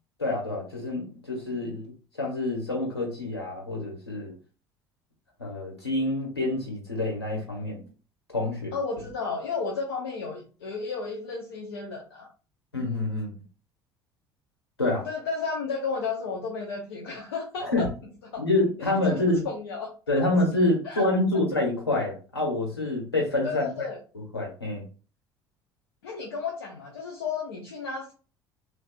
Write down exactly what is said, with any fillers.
对啊，对啊，就是就是像是生物科技啊，或者是呃基因编辑之类那一方面，通哦，学就我知道，因为我这方面有有也有一认识一些人啊，嗯嗯嗯，对啊，但但是他们在跟我讲什么，我都没有在听，你知道，就是他们这不是重要。对他们是专注在一块啊，我是被分对散在很对对，多块，嗯。哎，你跟我讲嘛，就是说你去 NASA